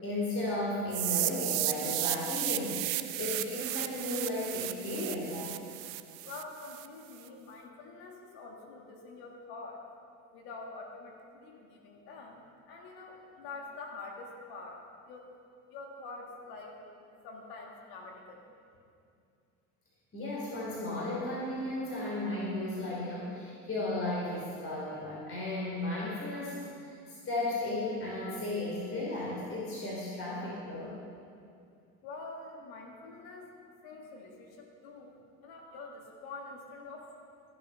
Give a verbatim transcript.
Instead of ignoring it like a vacation, it feels like a new life experience. While consuming, mindfulness is also noticing your thoughts without automatically believing them. And you know, that's the hardest part. Your your thoughts like sometimes dramatically. Yes, one small inconvenience and mind goes like, you know, your life is falling apart. And mindfulness steps in and says, relax, it's just traffic, bro. Well, mindfulness saves relationship too. You know, you'll respond instead of